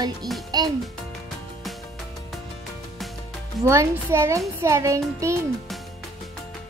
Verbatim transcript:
E N. one seven seventeen.